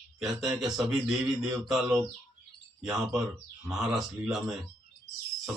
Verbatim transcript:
कहते हैं कि सभी देवी देवता लोग यहाँ पर महारास लीला में